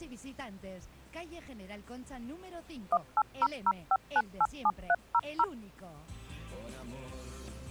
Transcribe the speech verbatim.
y visitantes. Calle General Concha número cinco. El M, el de siempre, el único. Por amor.